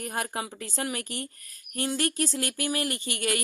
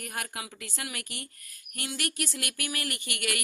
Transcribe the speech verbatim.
हर competition में कि हिंदी किस लिपि में लिखी गई